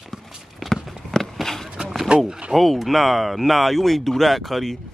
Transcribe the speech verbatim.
Oh, oh, nah, nah, you ain't do that, Cuddy.